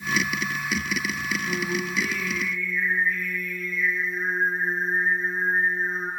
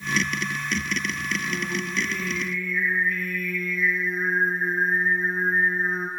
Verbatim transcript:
(no speech)